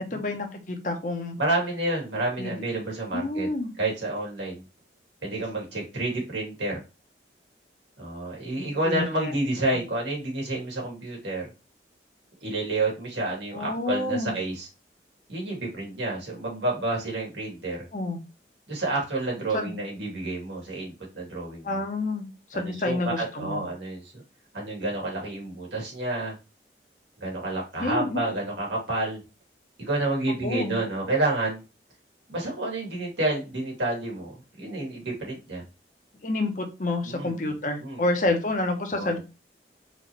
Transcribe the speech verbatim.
Ito ba yung nakikita kong Marami na yun, marami na Hmm. available sa market, Hmm. kahit sa online. Puwede kang mag-check, three D printer. Oo, i ikaw na lang Printer. magde-design kung ano yung dinesign mo sa computer, ile-layout mo siya, ano yung actual na Oh. size, yun yung ipi-print niya. So, magbabase lang yung printer Oh. dun sa actual na drawing Sab na ibibigay mo, sa input na drawing mo. Ah, sa Anong design na sukat, gusto oo, mo. ano yung su ano yung gaano kalaki yung butas niya, gaano kala kahaba, Ayun. gaano kakapal, ikaw na magbibigay Oo. nun, oh. Kailangan basta kung ano yung dinitel dinitalye mo, yun na yung ipi-print niya. In-input mo sa Mm, computer hmm. or cellphone, alam ko sa Oo. cell